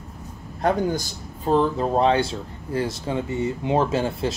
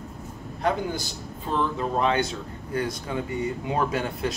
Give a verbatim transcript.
having this for the riser is going to be more beneficial.